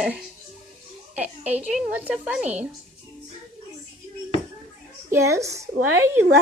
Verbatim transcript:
Adrian, what's so funny? Yes, why are you laughing?